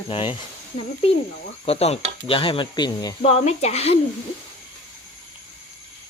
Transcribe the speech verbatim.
ไหนน้ำปิ้นเหรอก็ต้องอย่าให้มันปิ้นไงบอกไม่จาน